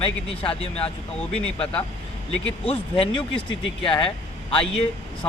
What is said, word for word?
मैं कितनी शादियों में आ चुका हूँ वो भी नहीं पता, लेकिन उस वेन्यू की स्थिति क्या है आइए